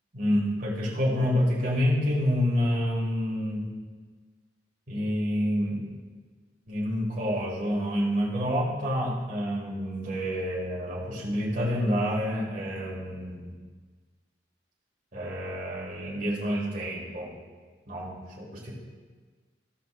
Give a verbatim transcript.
Mh, perché scoprono praticamente in un mhmm, in in un coso, no, in una grotta, ehm, de la possibilità di andare, ehm, ehm, indietro nel tempo, no, so questi